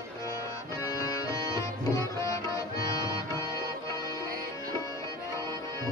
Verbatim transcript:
(no speech)